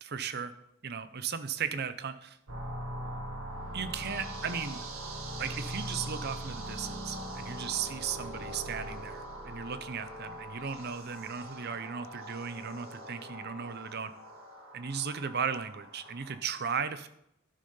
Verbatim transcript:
For sure. You know, if something's taken out of con, you can't, I mean, like if you just look off into the distance and you just see somebody standing there and you're looking at them and you don't know them, you don't know who they are, you don't know what they're doing, you don't know what they're thinking, you don't know where they're going, and you just look at their body language and you could try to